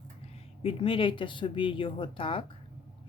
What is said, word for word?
Відміряйте собі його так,